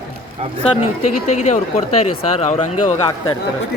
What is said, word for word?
Sir ನೀವು ತೆಗಿ ತೆಗಿದೆ ಅವ್ರು ಕೊಡ್ತಾ ಇರಿ ಸರ್, ಅವ್ರು ಹಂಗೆ ಹೋಗಿ ಹಾಕ್ತಾ ಇರ್ತಾರೆ.